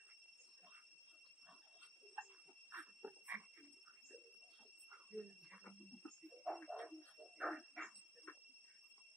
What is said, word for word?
(no speech)